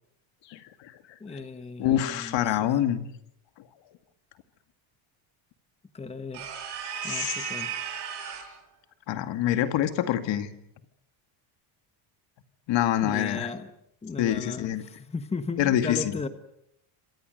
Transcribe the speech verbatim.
Uf, Eh, faraón. espera a ver, a ver qué tal. Faraón. Me iré por esta porque. No, no, era. Ya, no, Sí, no, sí, sí. no. Era Dale, difícil. tú.